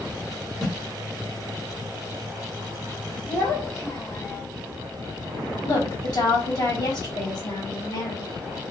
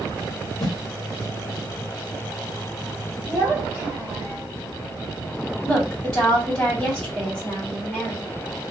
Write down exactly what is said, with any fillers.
Look, the doll who died yesterday is now being married.